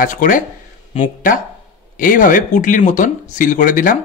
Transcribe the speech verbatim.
কাজ করে মুখটা এইভাবে পুটলির মতন সিল করে দিলাম।